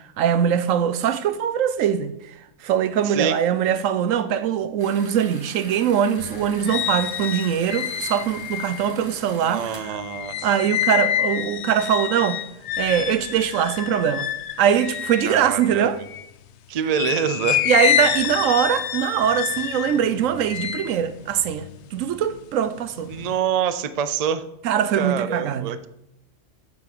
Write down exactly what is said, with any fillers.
Aí a mulher falou, só acho que eu falo francês, né? Falei com a mulher lá, Sim. e a mulher falou, não, pega o, o ônibus ali. Cheguei no ônibus, o ônibus não paga com dinheiro, só com, no cartão ou pelo celular. Nossa. Aí o cara, o, o cara falou, não, é, eu te deixo lá, sem problema. Aí, tipo, foi de graça, entendeu? Caraca. Que beleza. E aí, da- e na hora, na hora, assim, eu lembrei de uma vez, de primeira, a senha. Tudo, tudo, tudo, pronto, passou. Nossa, e passou? Cara, foi muita cagada. Caramba.